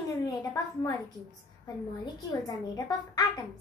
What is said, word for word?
in made up of molecules, while molecules are made up of atoms.